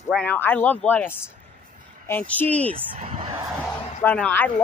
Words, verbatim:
right now. I love lettuce and cheese right now. I love